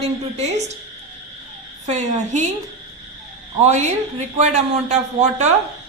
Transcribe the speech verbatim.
According to taste, hing, oil, required amount of water,